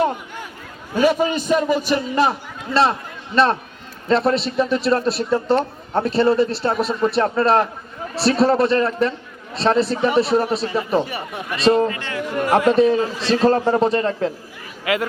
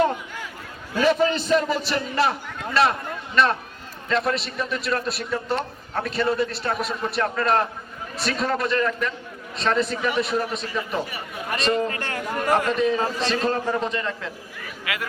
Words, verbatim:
Referee sir বলছেন না না না, রেফারি সিদ্ধান্ত চূড়ান্ত সিদ্ধান্ত। আমি খেলোয়াড়দের দৃষ্টি আকর্ষণ করছি, আপনারা শৃঙ্খলা বজায় রাখবেন। সারের সিদ্ধান্ত চূড়ান্ত সিদ্ধান্ত, সো আপনাদের শৃঙ্খলা আপনারা বজায় রাখবেন।